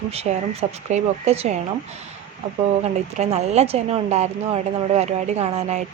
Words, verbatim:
ഷെയറും സബ്സ്ക്രൈബും ഒക്കെ ചെയ്യണം. അപ്പോൾ കണ്ടോ ഇത്രയും നല്ല ജനം ഉണ്ടായിരുന്നു അവിടെ നമ്മുടെ പരിപാടി കാണാനായിട്ട്.